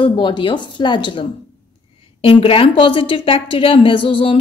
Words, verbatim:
body of flagellum. In gram-positive bacteria, mesosome